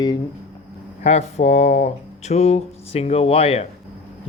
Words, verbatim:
have for two single wire